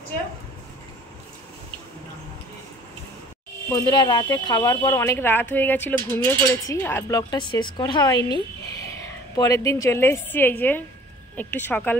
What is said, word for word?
বন্ধুরা রাতে খাওয়ার পর অনেক রাত হয়ে গেছিলো, ঘুমিয়ে পড়েছি আর ব্লগটা শেষ করা হয়নি। পরের দিন চলে এসেছি, এই যে একটু সকাল